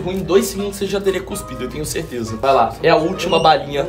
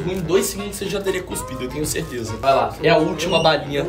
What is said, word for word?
Em dois segundos você já teria cuspido, eu tenho certeza. Vai lá, é a última balinha